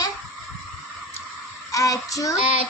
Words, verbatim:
H